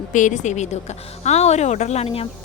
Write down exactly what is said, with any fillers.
പേര് സേവ് ചെയ്ത് വെക്കുക. ആ ഒരു ഓർഡറിലാണ് ഞാൻ